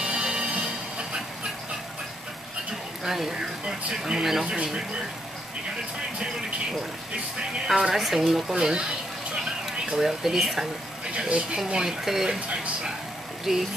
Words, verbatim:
Ahí, más o menos ahí. Ahora el segundo color que voy a utilizar es como este gris